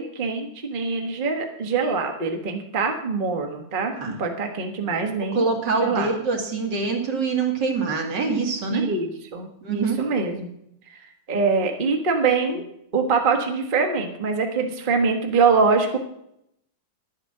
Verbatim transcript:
quente nem ele gelado, ele tem que estar tá morno, tá? Não ah. pode estar tá quente demais nem colocar gelado. O dedo assim dentro e não queimar, né? Isso, né? Isso, uhum. isso mesmo. É, e também o pacotinho de fermento, mas é aqueles fermento biológico